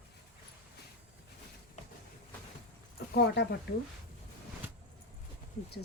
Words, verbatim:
quota పట్టు